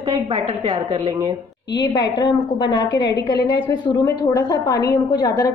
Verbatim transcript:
इसका एक बैटर तैयार कर लेंगे। ये बैटर हमको बना के रेडी कर लेना है। इसमें शुरू में थोड़ा सा पानी हमको ज़्यादा